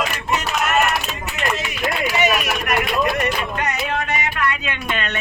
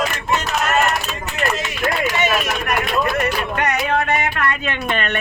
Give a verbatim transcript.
കപ്പയോടെ കാര്യങ്ങളെ